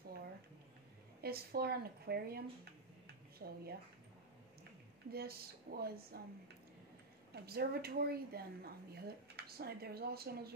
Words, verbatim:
Four. It's for an aquarium. So yeah. This was um observatory. Then on the other side there was also an observatory.